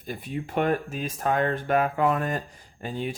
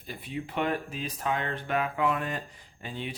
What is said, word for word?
if you put these tires back on it and you